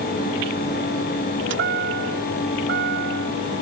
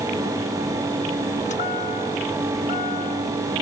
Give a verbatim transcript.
(no speech)